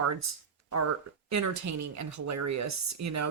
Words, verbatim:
cards are entertaining and hilarious, you know.